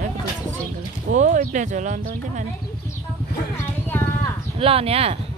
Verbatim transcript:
Oh, ini belajar London je kan? Lon ya.